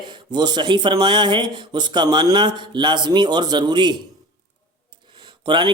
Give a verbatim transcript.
वो सही फरमाया है, उसका मानना लाजमी और ज़रूरी। कुरान